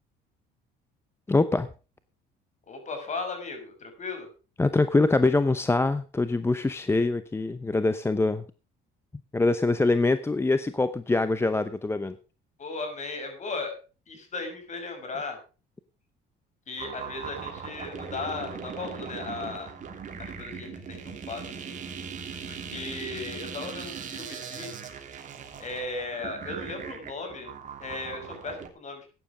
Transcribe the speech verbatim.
Opa, Opa, fala, amigo. Tranquilo? é tranquilo, acabei de almoçar, tô de bucho cheio aqui, agradecendo, agradecendo esse alimento e esse copo de água gelada que eu tô bebendo. Pô, amém. É, pô, isso daí me fez lembrar que às vezes a gente não dá, não dá valor, né? A, as coisas que a gente tem como básico. Porque eu tava vendo um filme assim, é, eu não lembro o nome, é, eu sou péssimo com nomes.